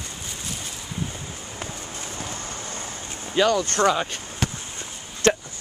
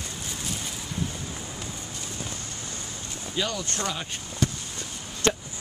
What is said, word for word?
Yellow truck.